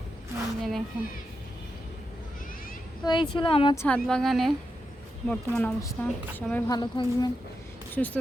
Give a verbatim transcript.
দেখেন। তো এই ছিল আমার ছাদ বাগানের বর্তমান অবস্থা। সবাই ভালো থাকবেন, সুস্থ